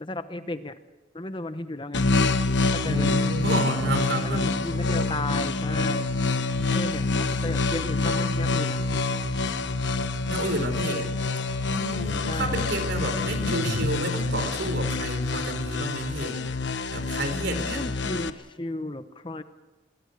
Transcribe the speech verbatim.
แต่สำหรับเอเปกเนี่ยมันไม่โดนวันฮิตอยู่แล้วไงเข้าใจเลยยิงไม่เดียวตายใช่แต่อย่างเกมอื่นต้องเกมอื่นเกมอื่นแล้วพี่ถ้าเป็นเกมแบบไม่ชิวๆไม่ต้องต่อสู้กับใครมันจะมีเรื่องนี้แบบใครเหี้ยชิวๆหรอครอย